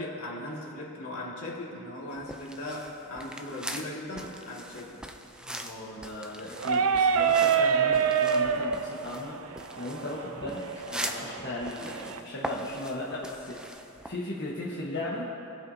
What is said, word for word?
عن هانز فليك لو عن تشاكي ان هو هانز فليك ده عنده خبره كبيره جدا عن تشاكي. هو ده لو انت واخد بالك بشجع برشلونه لا بس في فكرتين في اللعبه